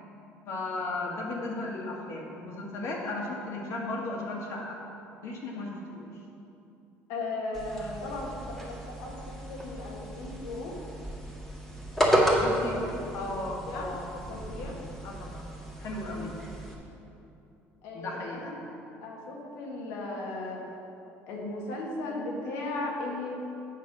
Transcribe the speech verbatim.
فده بالنسبة للأفلام. المسلسلات أنا شفت الإنشاد برضو أشغال شقة، مفيش إنك ما شفتيهوش. آه طبعا شفت اشغال شقه، شفت فيلم اتوبيس كومو. شفتي؟ اه فظيع اه. فظيع. اه طبعا، حلو قوي. ده آه حقيقة. آه، شفت ال- آه، المسلسل بتاع ايه،